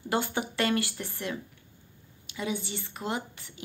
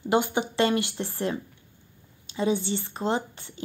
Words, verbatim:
доста теми ще се разискват